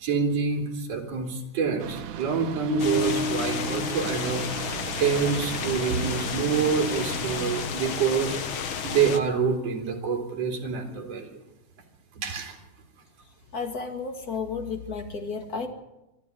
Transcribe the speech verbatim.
changing circumstance. Long-term goals while also adapt tends to be more stable because they are rooted in the cooperation and the value. As I move forward with my career, I